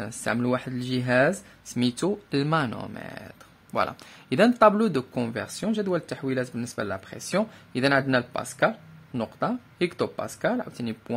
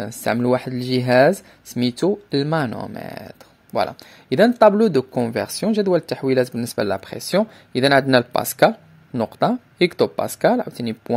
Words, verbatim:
نستعملوا واحد الجهاز سميتو المانومتر. فوالا اذا طابلو دو كونفيرسيون جدول التحويلات بالنسبه للا بريسيون. اذا عندنا الباسكال نقطه، هيكتو باسكال عاوتاني